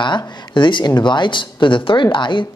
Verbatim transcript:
This invites to the third eye